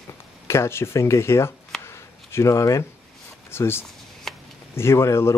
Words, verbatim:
catch your finger here. Do you know what I mean? So it's, here went a little